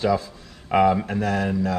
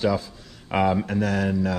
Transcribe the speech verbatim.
stuff, um, and then. Uh,